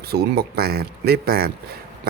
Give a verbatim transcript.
ศูนย์บอกแปดได้แปดแป